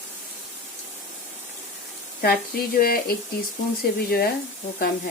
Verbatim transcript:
टाटरी जो है एक टीस्पून से भी जो है वो कम है।